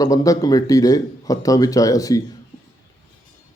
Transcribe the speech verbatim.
ਪ੍ਰਬੰਧਕ committee ਦੇ ਹੱਥਾਂ ਵਿੱਚ ਆਇਆ ਸੀ।